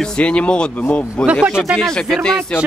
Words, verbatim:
Всі не можуть, бо якщо більше п'ятдесят